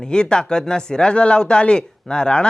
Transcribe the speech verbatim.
ही ताकद ना सिराजला लावता आली ना राणा